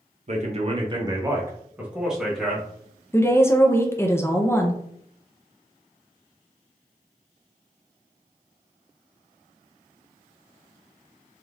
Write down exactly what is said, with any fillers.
They can do anything they like. Of course they can. Two days or a week, it is all one.